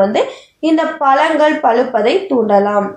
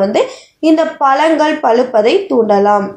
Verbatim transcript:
வந்து இந்த பழங்கள் பழுப்பதை தூண்டலாம்.